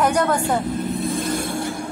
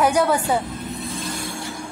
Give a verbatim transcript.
ह्याच्या बस